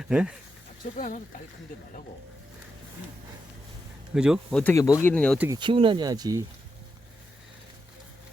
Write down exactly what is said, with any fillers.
예? 저거는 다리 큰데 말라고. 그죠? 어떻게 먹이느냐, 어떻게 키우느냐지.